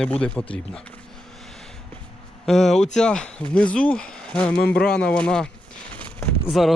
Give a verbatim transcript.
не буде потрібно. Оця внизу мембрана, вона зараз